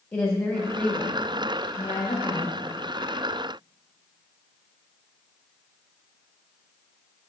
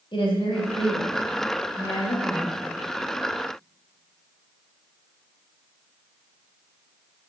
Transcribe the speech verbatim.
It is very clear. May I look at it?